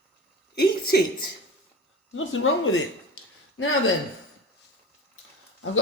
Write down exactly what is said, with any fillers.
Eat it. Nothing wrong with it. Now then, I've got